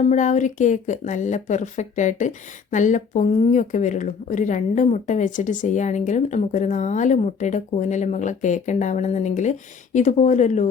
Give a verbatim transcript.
നമ്മുടെ ആ ഒരു കേക്ക് നല്ല പെർഫെക്റ്റായിട്ട് നല്ല പൊങ്ങിയൊക്കെ വരുള്ളൂ. ഒരു രണ്ട് മുട്ട വെച്ചിട്ട് ചെയ്യുകയാണെങ്കിലും നമുക്കൊരു നാല് മുട്ടയുടെ കൂനലുമകളെ കേക്ക് ഉണ്ടാവണമെന്നുണ്ടെങ്കിൽ ഇതുപോലൊരു